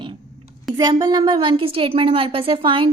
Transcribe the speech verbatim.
example number one की statement हमारे पास है, फाइंड